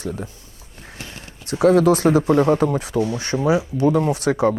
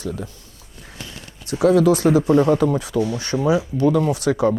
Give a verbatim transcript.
Цікаві досліди полягатимуть в тому, що ми будемо в цей кабель